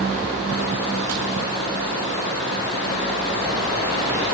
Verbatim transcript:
(no speech)